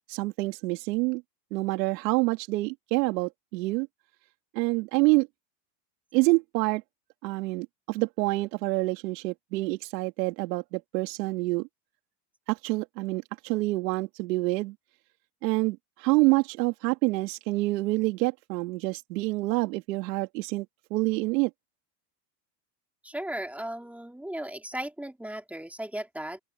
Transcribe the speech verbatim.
something's missing, no matter how much they care about you. And I mean, isn't part, I mean, of the point of a relationship being excited about the person you actually, I mean, actually want to be with? And how much of happiness can you really get from just being loved if your heart isn't fully in it? Sure. Um, you know, excitement matters. I get that.